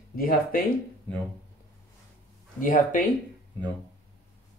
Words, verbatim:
Do you have pain? No. Do you have pain? No.